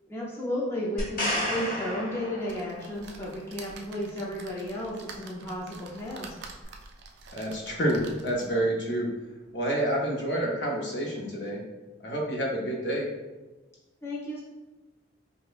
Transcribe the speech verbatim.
Absolutely, we can police our own day-to-day actions, but we can't police everybody else. It's an impossible task. That's true. That's very true. Well, hey, I've enjoyed our conversation today. I hope you have a good day. Thank you